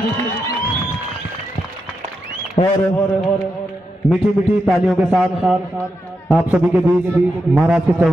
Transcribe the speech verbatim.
और मीठी मीठी तालियों के साथ आप सभी के बीच महाराज के